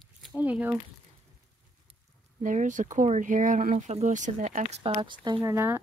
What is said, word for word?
Anywho, there is a cord here. I don't know if it goes to the Xbox thing or not.